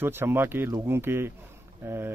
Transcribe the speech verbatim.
तो छम्मा के लोगों के